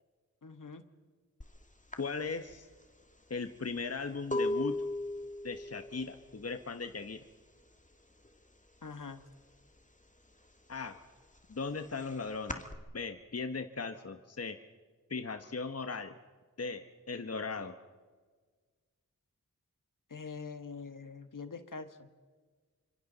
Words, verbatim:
Ujú. ¿Cuál es el primer álbum debut de Shakira? Tú que eres fan de Shakira. Ajá. A. ¿Dónde están los ladrones? B. Pies descalzos. C. Fijación oral. D. El Dorado. Eh, bien descalzo.